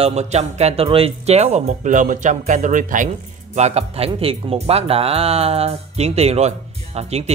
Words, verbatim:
L một trăm Cantary chéo và một L một trăm Cantary thẳng, và cặp thẳng thì một bác đã chuyển tiền rồi, à, chuyển tiền